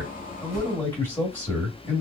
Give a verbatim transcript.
A little like yourself, sir. In